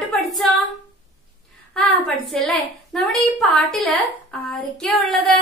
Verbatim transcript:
പഠിച്ചോ? ആ പഠിച്ചല്ലേ. നമ്മുടെ ഈ പാട്ടില് ആരൊക്കെയാ ഉള്ളത്?